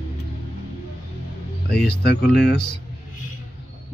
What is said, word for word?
Ahí está, colegas.